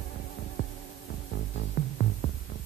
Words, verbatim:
(no speech)